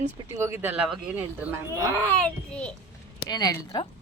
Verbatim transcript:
Fitting ಹೋಗಿದ್ದಲ್ಲ ಅವಾಗ ಏನು ಹೇಳಿದ್ರು ಮ್ಯಾಮ್? ಏನು ಹೇಳಿದ್ರು?